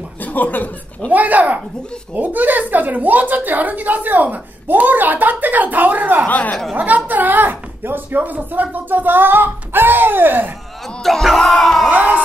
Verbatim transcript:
お前だが僕ですか僕ですかじゃね、もうちょっとやる気出せよお前。ボール当たってから倒れるわ。分かったな。よし今日こそストライク取っちゃうぞ。えいドーン。